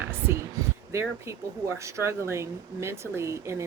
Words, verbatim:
see. There are people who are struggling mentally and